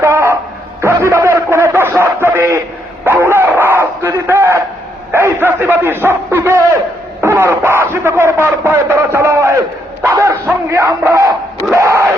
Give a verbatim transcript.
ফ্যাসিবাদের কোন দশক যদি বাংলার রাজনীতিতে এই ফ্যাসিবাদী শক্তিকে পুনর্বাসিত করবার পায়ে তারা চালায়, তাদের সঙ্গে আমরা লড়াই